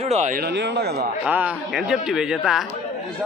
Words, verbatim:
చూడు ఇక్కడ నేను కదా ఎంత చెప్తివే జత